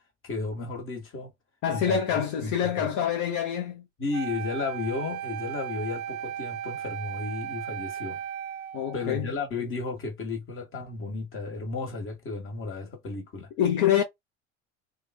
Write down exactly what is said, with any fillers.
quedó, mejor dicho, Ah, sí la alcanzó, sí la impactada. alcanzó a ver ella bien. Y ella la vio, ella la vio y al poco tiempo enfermó y, y falleció. Ok. Pero ella la vio y dijo, qué película tan bonita, hermosa, ella quedó enamorada de esa película. ¿Y cree